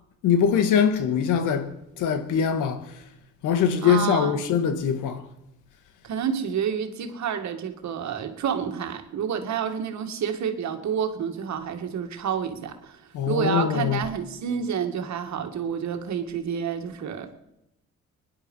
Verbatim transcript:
你不会先煮一下再再煸吗？而是直接下入生的鸡块。啊可能取决于鸡块的这个状态，如果它要是那种血水比较多，可能最好还是就是焯一下。如果要是看起来很新鲜，就还好，就我觉得可以直接就是